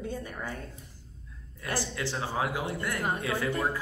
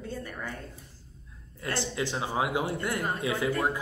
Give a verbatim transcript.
Are we getting that right? It's, it's an ongoing thing. An ongoing if it thing. were